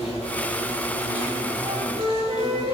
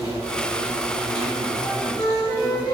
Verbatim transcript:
(no speech)